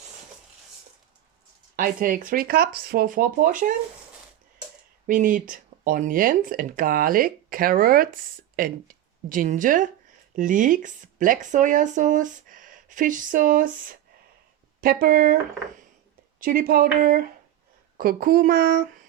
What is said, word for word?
I take three cups for four portions. We need onions and garlic, carrots and ginger, leeks, black soya sauce, fish sauce, pepper, chili powder, curcuma,